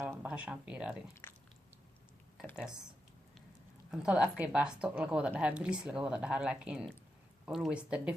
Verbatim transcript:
bahashaan fiiraadi kadas cuntada afkay baasto laga wada dhahaa bariis laga wada dhahaa laakiin always the